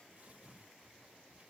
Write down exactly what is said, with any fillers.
(no speech)